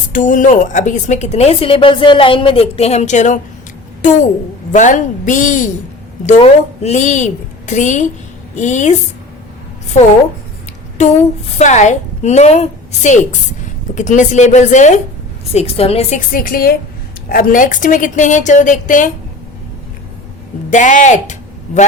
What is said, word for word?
To know. अभी इसमें कितने सिलेबल्स है लाइन में देखते हैं हम, चलो। टू, वन बी, दो leave, three is, four, to five, no six. तो कितने सिलेबल्स है, सिक्स। तो हमने सिक्स लिख लिए। अब नेक्स्ट में कितने हैं, चलो देखते हैं। दैट